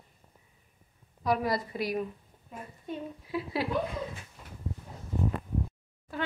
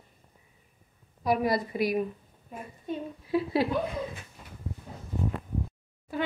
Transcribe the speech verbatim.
और मैं आज फ्री हूँ।